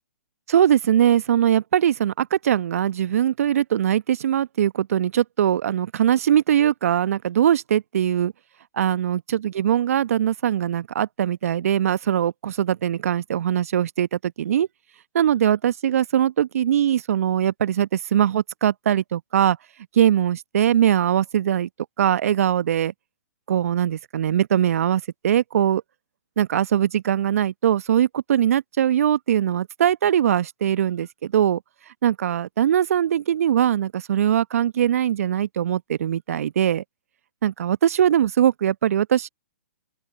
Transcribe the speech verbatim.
そうですね。そのやっぱりその赤ちゃんが自分といると泣いてしまうっていうことにちょっとあの悲しみというか、なんかどうしてっていうあのちょっと疑問が旦那さんがなんかあったみたいで、まあその子育てに関してお話をしていた時に。なので私がその時にそのやっぱりそうやってスマホ使ったりとか、ゲームをして目を合わせたりとか、笑顔でこうなんですかね、目と目を合わせてこうなんか遊ぶ時間がないと、そういうことになっちゃうよっていうのは伝えたりはしているんですけど、なんか旦那さん的には、なんかそれは関係ないんじゃないと思ってるみたいで、なんか私はでもすごくやっぱり私